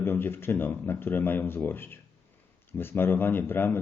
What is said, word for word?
Robią dziewczynom, na które mają złość. Wysmarowanie bramy